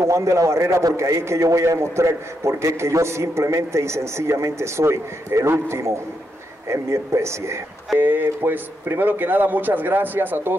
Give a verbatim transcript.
Juan de la Barrera, porque ahí es que yo voy a demostrar porque es que yo simplemente y sencillamente soy el último en mi especie. Eh, pues primero que nada, muchas gracias a todos.